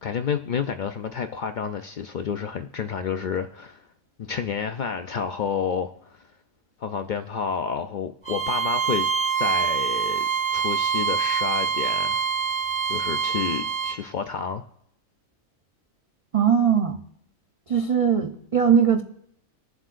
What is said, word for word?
感觉没没有感觉到什么太夸张的习俗，就是很正常，就是你吃年夜饭，然后放放鞭炮，然后我爸妈会在除夕的十二点，就是去去佛堂。哦，就是要那个